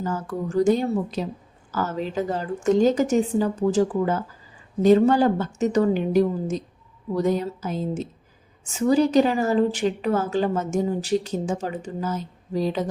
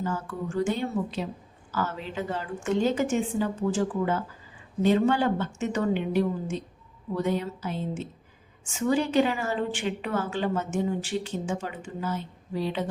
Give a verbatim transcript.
నాకు హృదయం ముఖ్యం. ఆ వేటగాడు తెలియక చేసిన పూజ కూడా నిర్మల భక్తితో నిండి ఉంది. ఉదయం అయింది. సూర్యకిరణాలు చెట్టు ఆకుల మధ్య నుంచి కింద పడుతున్నాయి. వేటగాడు